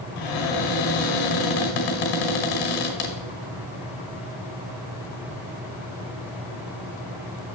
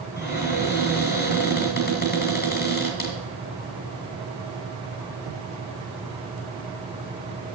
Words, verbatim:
(no speech)